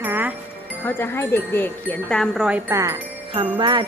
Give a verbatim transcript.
นะคะเขาจะให้เด็กๆเขียนตามรอยปากคำว่า